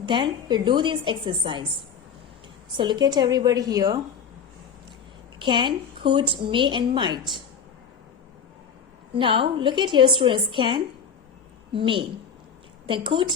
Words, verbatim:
Then we do this exercise. So look at everybody here. Can, could, may and might. Now look at here students, can, may. Then could,